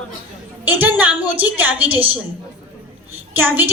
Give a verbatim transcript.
এটার নাম হচ্ছে ক্যাভিটেশন। ক্যাভিটেশন